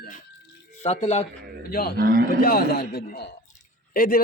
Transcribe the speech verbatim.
ਸੱਤ ਲੱਖ ਪੰਜਾਹ ਹਜ਼ਾਰ ਰੁਪਏ ਦੀ ਇਹਦੇ